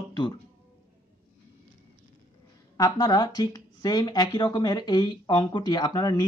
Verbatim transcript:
সত্তর। আপনারা ঠিক সেম একই রকমের এই অঙ্কটি আপনারা